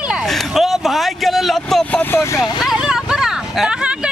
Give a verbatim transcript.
ओ भाई के लत्तो पत्तो का